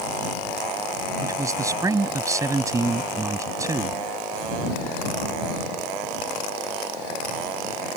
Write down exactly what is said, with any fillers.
It was the spring of seventeen ninety-two.